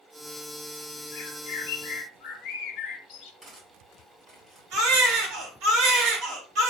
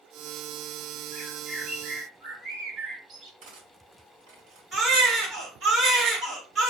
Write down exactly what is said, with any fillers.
(no speech)